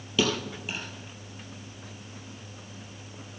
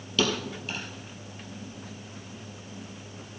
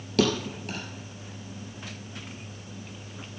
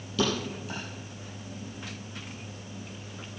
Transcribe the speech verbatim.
(no speech)